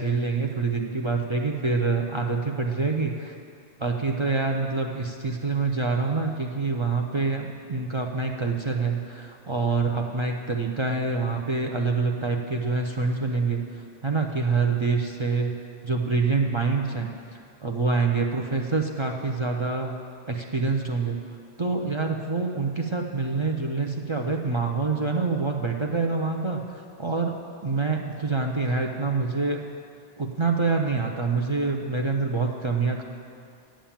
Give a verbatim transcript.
खेल लेंगे, थोड़ी देर की बात रहेगी, फिर आदतें पड़ जाएगी। बाकी तो यार मतलब इस चीज़ के लिए मैं जा रहा हूँ ना, क्योंकि वहाँ पे इनका अपना एक कल्चर है और अपना एक तरीका है। वहाँ पे अलग अलग टाइप के जो है स्टूडेंट्स बनेंगे, है ना, कि हर देश से जो ब्रिलियंट माइंड्स हैं वो आएंगे। प्रोफेसर्स काफ़ी ज़्यादा एक्सपीरियंस्ड होंगे, तो यार वो उनके साथ मिलने जुलने से क्या होगा, एक माहौल जो है ना वो बहुत बेटर रहेगा वहाँ का। और मैं तो जानती है यार, इतना मुझे उतना तो यार नहीं आता, मुझे मेरे अंदर बहुत कमियाँ